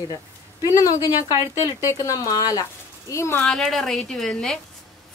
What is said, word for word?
ഇത് പിന്നെ നോക്കി ഞാൻ കഴുത്തിൽ ഇട്ടേക്കുന്ന മാല, ഈ മാലയുടെ റേറ്റ് വരുന്നത്